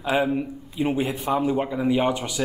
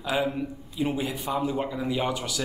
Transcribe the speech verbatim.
Um, you know, we had family working in the yards ourselves.